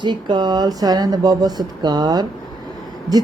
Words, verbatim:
ਸਤਿ ਸ਼੍ਰੀ ਅਕਾਲ ਸਾਰਿਆਂ ਦਾ, ਬਹੁਤ ਬਹੁਤ ਸਤਿਕਾਰ।